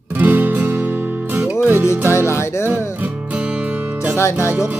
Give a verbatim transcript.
โอ้ยดีใจหลายเด้อจะได้นายก